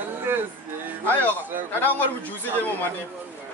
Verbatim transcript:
Ayo, kadang orang berjusi je mau mandi.